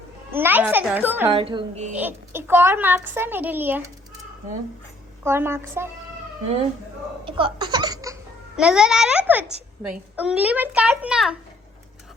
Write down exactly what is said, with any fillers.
Nice start होंगी। एक एक और मार्क्स है मेरे लिए। हम्म एक और मार्क्स है। हम्म एक और नजर आ रहा है कुछ? नहीं। उंगली मत काटना।